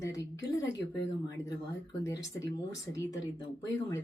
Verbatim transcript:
regular ಆಗಿ ಉಪಯೋಗ ಮಾಡಿದ್ರೆ ವಾರಕ್ಕೆ ಒಂದು ಎರಡು ಸರಿ ಮೂರು ಸರಿ ಈ ಥರ ಇದನ್ನ ಉಪಯೋಗ ಮಾಡಿದ್ರೆ